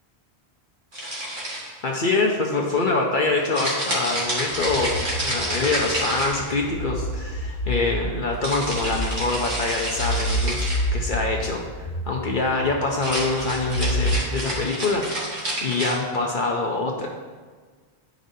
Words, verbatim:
Así es, pues fue fue una batalla, de hecho, al momento la mayoría de los fans, críticos, eh, la toman como la mejor batalla de sables de luz que se ha hecho, aunque ya ya pasaron algunos años de ese de esa película y ya han pasado otra.